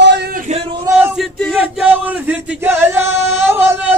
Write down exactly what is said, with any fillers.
الخير وراسي تجاور ستجايا